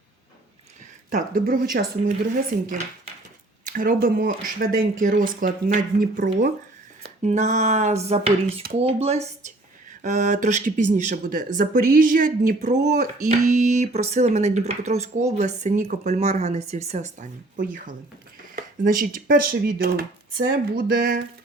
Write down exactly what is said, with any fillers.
Так, доброго часу, мої дорогесенькі. Робимо швиденький розклад на Дніпро, на Запорізьку область. Е, трошки пізніше буде. Запоріжжя, Дніпро і просили мене Дніпропетровську область, це Нікополь, Марганець і все останнє. Поїхали. Значить, перше відео це буде